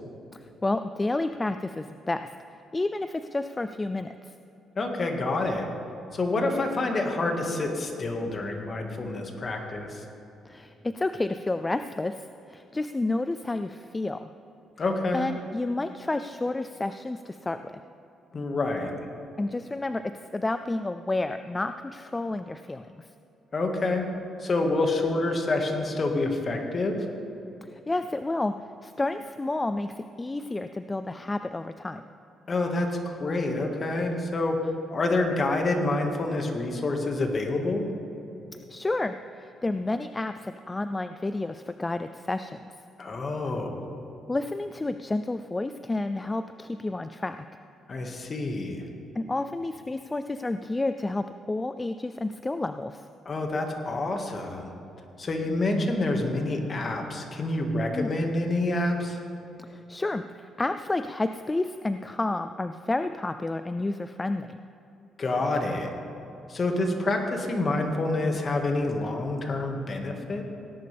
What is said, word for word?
Well, daily practice is best, even if it's just for a few minutes. Okay, got it. So, what if I find it hard to sit still during mindfulness practice? It's okay to feel restless. Just notice how you feel. Okay, And you might try shorter sessions to start with. right. And just remember, it's about being aware, not controlling your feelings. Okay, so will shorter sessions still be effective? Yes, it will. Starting small makes it easier to build a habit over time. Oh, that's great. Okay, so are there guided mindfulness resources available? Sure, there are many apps and online videos for guided sessions. Oh, Listening to a gentle voice can help keep you on track. I see. And often these resources are geared to help all ages and skill levels. Oh, that's awesome. So you mentioned there's many apps. Can you recommend any apps? Sure, apps like Headspace and Calm are very popular and user friendly. Got it. So does practicing mindfulness have any long-term benefit?